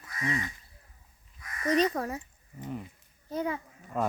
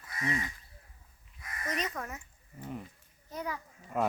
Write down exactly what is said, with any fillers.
പുതിയ ഫോണ് ഏതാ?